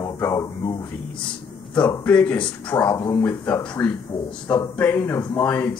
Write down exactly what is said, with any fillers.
about movies. The biggest problem with the prequels, the bane of my